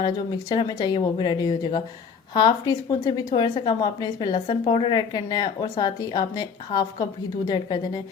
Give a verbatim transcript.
हमारा जो मिक्सचर हमें चाहिए वो भी रेडी हो जाएगा। हाफ़ टी स्पून से भी थोड़ा सा कम आपने इसमें लहसुन पाउडर ऐड करना है और साथ ही आपने हाफ़ कप भी दूध ऐड कर देना है।